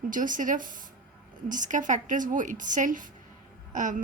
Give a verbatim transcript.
जो सिर्फ जिसका फैक्टर्स वो इटसेल्फ